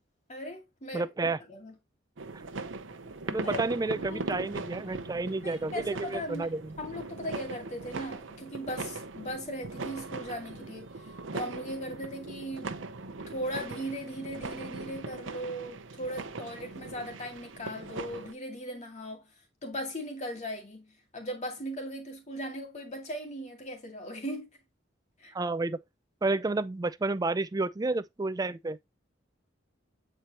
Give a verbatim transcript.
अरे मेरे मतलब को पै नहीं पता था। मैं पता नहीं, मैंने कभी ट्राई नहीं किया, मैं ट्राई नहीं किया कभी, कैसे लेकिन पता। मैं सुना जरूर। हम लोग तो पता क्या करते थे ना, क्योंकि बस बस रहती थी स्कूल जाने के लिए, तो हम लोग ये करते थे कि थोड़ा धीरे धीरे धीरे धीरे कर लो, थोड़ा टॉयलेट में ज़्यादा टाइम निकाल दो, धीरे धीरे नहाओ, तो बस ही निकल जाएगी। अब जब बस निकल गई तो स्कूल जाने का कोई बच्चा ही नहीं है, तो कैसे जाओगे। हाँ वही तो। और एक तो मतलब बचपन में बारिश भी होती थी ना जब स्कूल टाइम पे,